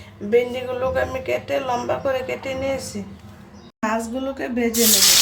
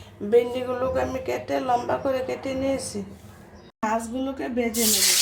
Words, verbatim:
ভেন্ডিগুলোকে আমি কেটে লম্বা করে কেটে নিয়েছি। মাছগুলোকে ভেজে নেব।